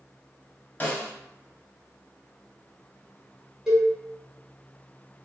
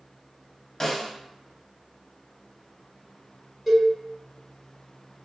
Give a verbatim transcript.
(no speech)